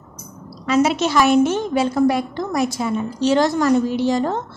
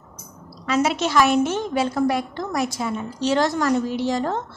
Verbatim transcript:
అందరికీ హాయ్ అండి, welcome back to my channel. ఈరోజు మన వీడియోలో